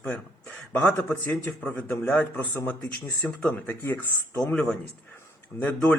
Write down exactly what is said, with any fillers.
Сперма. Багато пацієнтів повідомляють про соматичні симптоми, такі як стомлюваність, недолік